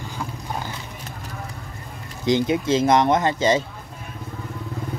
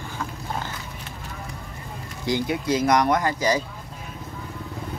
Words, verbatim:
Chiên trước chiên ngon quá hả chị?